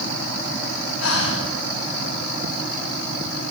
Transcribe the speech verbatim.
(no speech)